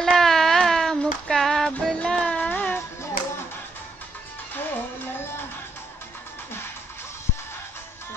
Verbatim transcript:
मुकाबला